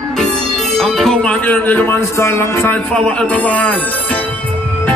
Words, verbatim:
And come again, the man stand alongside for everyone.